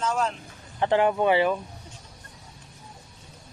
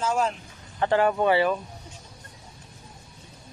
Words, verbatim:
Lawan. Atara po kayo?